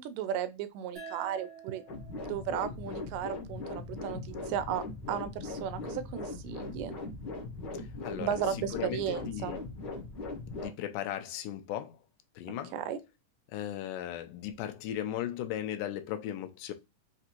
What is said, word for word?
dovrebbe comunicare oppure dovrà comunicare appunto una brutta notizia a, a una persona, cosa consigli? In Allora, base alla tua sicuramente esperienza. di, di prepararsi un po' prima, Ok, eh, di partire molto bene dalle proprie emozioni